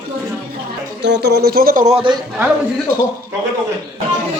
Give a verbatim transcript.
တော်တော်တော်လို့ထုံးတော့တော်တော့အဲ့လိုကြီးတော့ထုံးတော်တော့